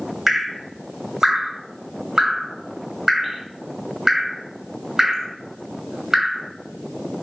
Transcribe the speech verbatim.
(no speech)